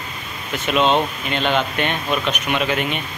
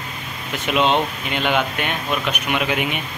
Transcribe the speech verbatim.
तो चलो आओ इन्हें लगाते हैं और कस्टमर करेंगे।